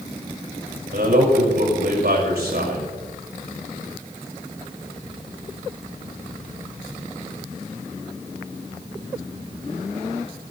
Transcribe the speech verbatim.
and an open book lay by her side.